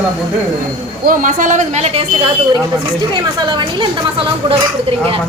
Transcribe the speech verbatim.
போட்டு ஓ மசாலாவை இது மேல டேஸ்ட்டுக்காக ஊறிங்க. சிக்ஸ்டி ஃபைவ் மசாலா வண்டியில இந்த மசாலாவும் கூடவே கொடுக்குறீங்க.